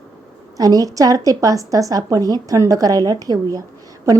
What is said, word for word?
आणि एक चार ते पाच तास आपण हे थंड करायला ठेवूया. पण